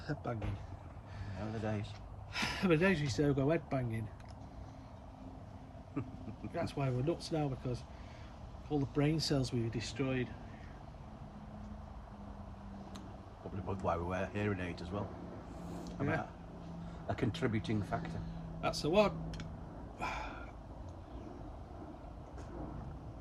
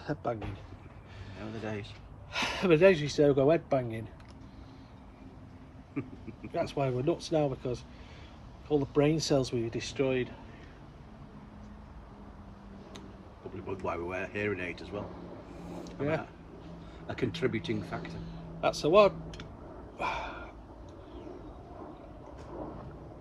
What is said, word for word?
Head banging. How are the days? The days used to go head banging. That's why we're nuts now, because all the brain cells we destroyed. Probably why we wear hearing aids as well. I yeah. mean, a, a contributing factor. That's the one.